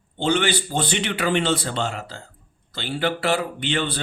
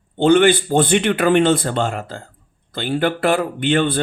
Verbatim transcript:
Always positive terminal से बाहर आता है। तो इंडक्टर बिहेव्स